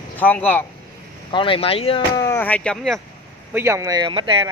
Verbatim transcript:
Thon gọn. Con này máy hai chấm nha. Với dòng này Mazda này